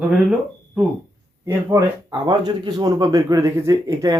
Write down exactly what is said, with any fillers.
বের হলো টু। এরপরে আবার যদি কিছু অনুপাত বের করে দেখি যে এটা